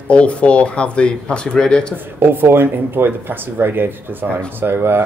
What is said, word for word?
All four have the passive radiator? All four employ the passive radiator design. Excellent. So. Uh,